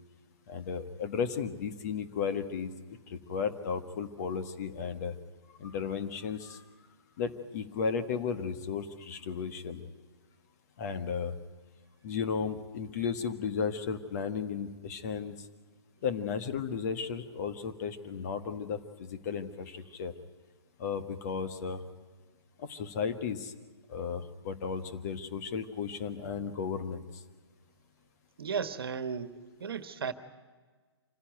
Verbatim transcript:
And uh, addressing these inequalities, it requires thoughtful policy and uh, interventions that equitable resource distribution and uh, you know inclusive disaster planning in essence. The natural disasters also test not only the physical infrastructure uh, because uh, of societies uh, but also their social cohesion and governance. Yes, and you know, it's